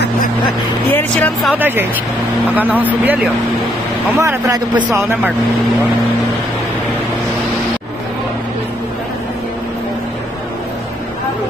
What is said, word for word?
E ele tirando sarro da gente. Agora nós vamos subir ali, ó. Vamos embora atrás do pessoal, né, Marco?